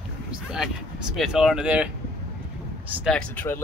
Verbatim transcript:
It's back, spare tire under there, stacks of tread